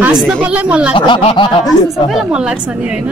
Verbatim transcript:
हाँस्न कसलाई मन लाग्छ सबैलाई मन लाग्छ नि हैन